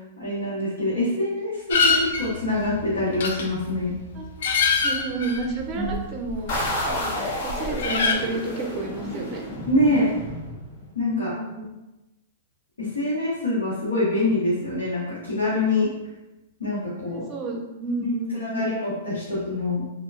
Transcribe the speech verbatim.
あれなんですけど、エスエヌエス と結構つながってたりはしますね。うん、まあ喋らなくてもついつながってる人結構いますよね。ねえ、なんか エスエヌエス はすごい便利ですよね。なんか気軽になんかこう、そう、うん、つながり持った人との